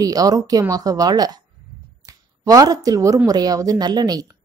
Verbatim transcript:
ஆரோக்கியமாக வாழ வாரத்தில் ஒரு முறையாவது நல்லெண்ணெய்